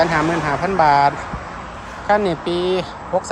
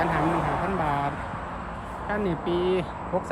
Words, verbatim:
ปัญหาหมื่นห้าพันบาทค่านี่ปีหก